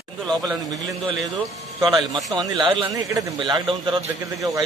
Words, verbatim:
లోపల మిగిలిందో లేదో చూడాలి. మొత్తం అన్ని లారీలన్నీ ఇక్కడే దింపాయి. లాక్డౌన్ తర్వాత దగ్గర దగ్గర ఒక